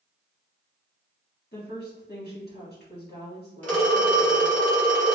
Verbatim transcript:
The first thing she touched was Dolly's large purse bag.